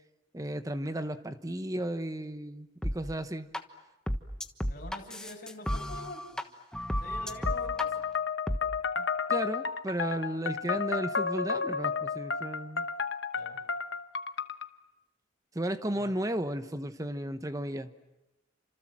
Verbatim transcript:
eh, transmitan los partidos y, y cosas así. Pero bueno, sí sigue siendo fútbol. Claro, pero el, el que vende el fútbol de hambre, no, pues sí, claro. Igual es como nuevo el fútbol femenino, entre comillas.